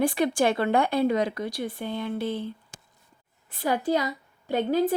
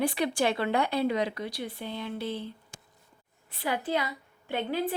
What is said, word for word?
Skip చేయకుండా end వరకు చూసేయండి. సత్య ప్రెగ్నెన్సీ